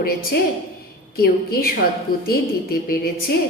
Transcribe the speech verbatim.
করেছে? কেউ কি সদ্গতি দিতে পেরেছে?